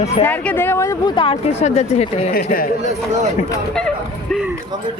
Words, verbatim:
স্যারকে দেখে মনে পুরো তারকেশ্বর যাচ্ছে হেঁটে।